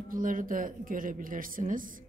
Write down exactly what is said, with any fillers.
Bunları da görebilirsiniz.